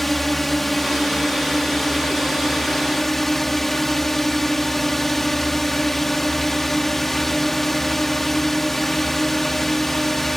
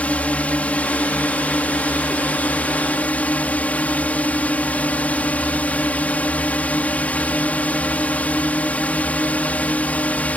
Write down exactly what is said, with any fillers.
(no speech)